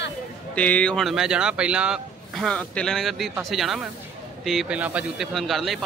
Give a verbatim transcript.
तो हुण मैं जाना पहला तिलक नगर के पासे जाना मैं, तो पहला आप जूते पसंद कर ले।